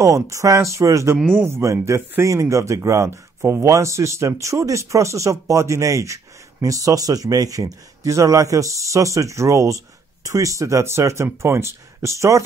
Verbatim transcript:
on transfers the movement, the thinning of the ground from one system through this process of badinage, means sausage making. These are like a sausage rolls twisted at certain points. Start